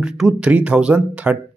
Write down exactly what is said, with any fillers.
to three thousand